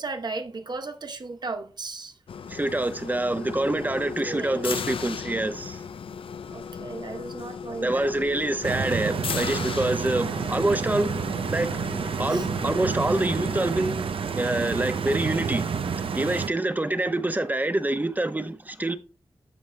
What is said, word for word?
Are died because of the shootouts. Shootouts. The the government ordered to shoot out those people. Yes. Okay, I was not knowing. That was really sad, eh? Just because uh, almost all like all almost all the youth have been uh, like very unity. Even still, the twenty-nine people have died. The youth are will still